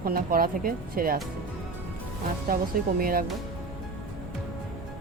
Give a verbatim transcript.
এখন না কড়া থেকে ছেড়ে আসছে। আঁচটা অবশ্যই কমিয়ে রাখবো।